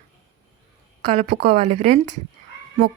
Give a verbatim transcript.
కలుపుకోవాలి ఫ్రెండ్స్.